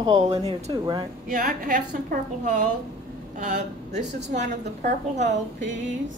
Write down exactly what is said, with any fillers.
Hull in here too, right? Yeah, I have some Purple Hull. Uh, this is one of the Purple Hull peas.